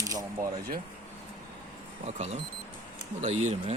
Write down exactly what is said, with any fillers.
zaman bu aracı. Bakalım. Bu da yirmi.